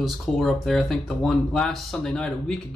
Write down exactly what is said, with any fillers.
It was cooler up there. I think the one last Sunday night a week ago